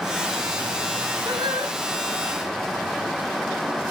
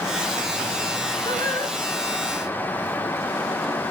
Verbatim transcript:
(no speech)